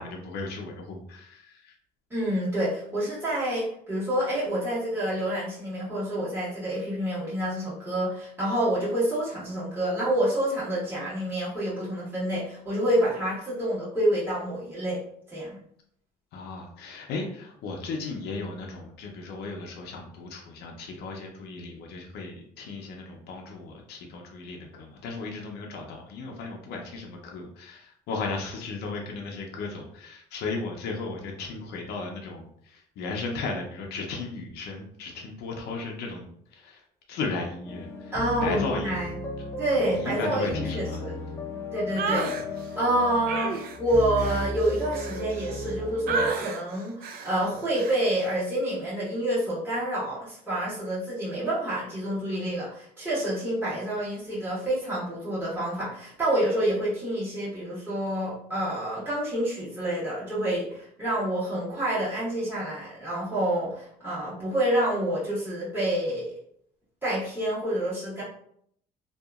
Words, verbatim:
他就不会去维护。嗯，对，我是在比如说，哎，我在这个浏览器里面，或者说我在这个 A P P 里面，我听到这首歌，然后我就会收藏这首歌，然后我收藏的夹里面会有不同的分类，我就会把它自动的归为到某一类，这样。啊，哎，我最近也有那种，就比如说我有的时候想独处，想提高一些注意力，我就会听一些那种帮助我提高注意力的歌嘛。但是我一直都没有找到，因为我发现我不管听什么歌，我好像思绪都会跟着那些歌走，所以我最后我就听回到了那种原生态的，比如说只听雨声，只听波涛声这种自然音乐，啊，我白噪音。明白，对，你一般都会白噪音听什么？确实，对对对，呃，我有一段时间也是，就是说可能呃会被耳机里面的音乐所干扰，反而使得自己没办法集中注意力了。确实，听白噪音是一个非常不错的方法，但我有时候也会听一些，比如说呃钢琴曲之类的，就会让我很快的安静下来，然后啊、呃不会让我就是被带偏，或者说是干。